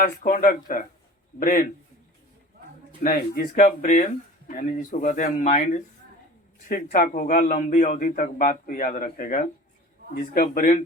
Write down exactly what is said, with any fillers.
conduct brain नहीं, जिसका brain यानी जिसको कहते हैं माइंड ठीक ठाक होगा, लंबी अवधि तक बात को याद रखेगा, जिसका ब्रेन